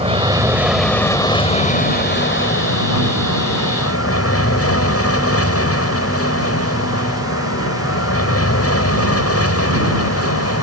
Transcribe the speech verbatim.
(no speech)